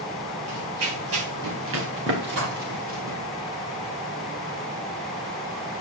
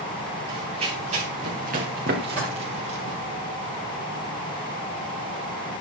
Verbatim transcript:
(no speech)